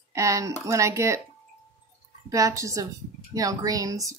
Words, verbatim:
And when I get batches of, you know, greens,